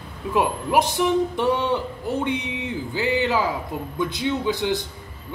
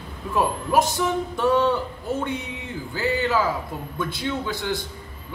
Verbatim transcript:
We got Lawson de Oliveira from Brazil versus